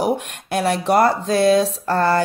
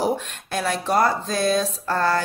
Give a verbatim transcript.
And I got this, I